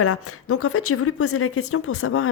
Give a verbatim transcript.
Voilà, donc en fait, j'ai voulu poser la question pour savoir